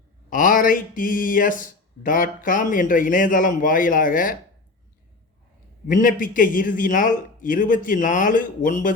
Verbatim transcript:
RITES dot com என்ற இணையதளம் வாயிலாக விண்ணப்பிக்க இறுதி நாள் இருபத்தி நாலு ஒன்பது